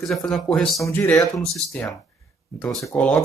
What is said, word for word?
quiser fazer uma correção direta no sistema. Então você coloca